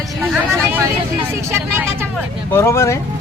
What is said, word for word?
शिक्षक नाही त्याच्यामुळे. बरोबर आहे.